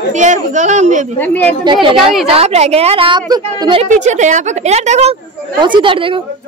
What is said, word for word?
आप रह गए यार, आप तुम्हारे पीछे थे यहाँ पे। इधर देखो, इधर देखो।